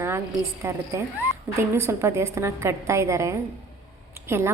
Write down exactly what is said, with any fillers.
ಚೆನ್ನಾಗಿ ಬೀಸ್ತಾ ಇರುತ್ತೆ. ಮತ್ತು ಇನ್ನೂ ಸ್ವಲ್ಪ ದೇವಸ್ಥಾನ ಕಟ್ತಾ ಇದ್ದಾರೆ. ಎಲ್ಲ